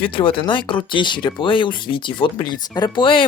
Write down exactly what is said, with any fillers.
висвітлювати найкрутіші реплеї у світі. Вот Бліц. Реплеї